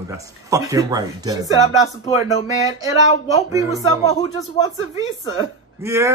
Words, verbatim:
That's fucking right, Deb. She said I'm not supporting no man, and I won't be yeah, with someone well. who just wants a visa. Yeah.